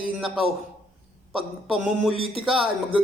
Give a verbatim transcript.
nakaw, pag pamumuliti ka ay mag